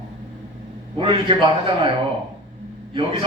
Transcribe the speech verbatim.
오늘 이렇게 말하잖아요. 여기서